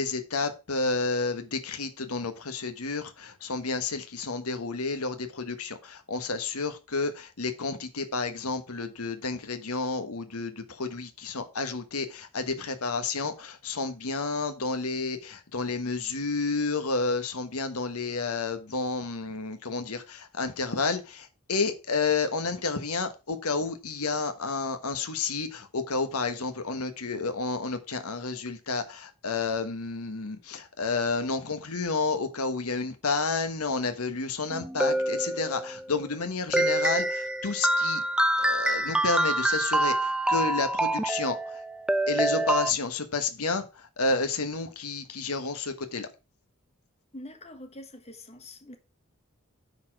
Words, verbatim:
Les étapes euh, décrites dans nos procédures sont bien celles qui sont déroulées lors des productions. On s'assure que les quantités, par exemple, d'ingrédients ou de, de produits qui sont ajoutés à des préparations sont bien dans les, dans les mesures, euh, sont bien dans les euh, bons, comment dire, intervalles. Et euh, on intervient au cas où il y a un, un souci, au cas où par exemple on, on, on obtient un résultat euh, euh, non concluant, au cas où il y a une panne, on évalue son impact, et cetera. Donc de manière générale, tout ce qui euh, nous permet de s'assurer que la production et les opérations se passent bien, euh, c'est nous qui, qui gérons ce côté-là. D'accord, ok, ça fait sens.